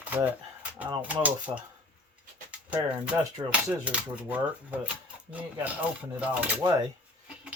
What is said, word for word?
but I don't know if a pair of industrial scissors would work, but you ain't got to open it all the way.